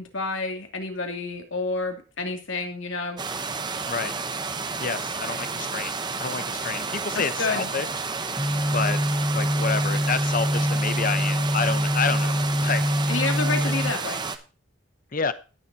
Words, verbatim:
by anybody or anything, you know. Right. Yeah, I don't like restraint. I don't like restraint. People say that's it's good. Selfish, but like whatever. If that's selfish, then maybe I am. I don't. I don't know. Like, and you have the right to be that way. Yeah.